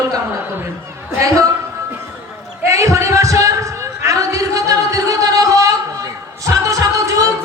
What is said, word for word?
কামনা করবেন। যাই হোক, এই হরিবাসর আরো দীর্ঘতর দীর্ঘতর হোক, শত শত যুগ